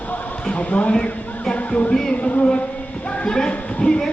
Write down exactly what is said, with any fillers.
เอาน้อยจับอยู่ที่ตำรวจพี่เบสพี่เบส